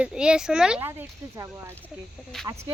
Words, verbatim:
ইয়ে সোনালি মেলা দেখতে যাব আজকে আজকে